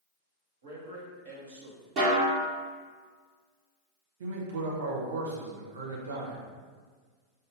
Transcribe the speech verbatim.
reverent and sober. We may put up our horses and burn and die.